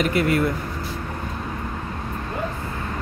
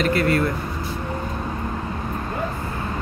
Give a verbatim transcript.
के व्यू है।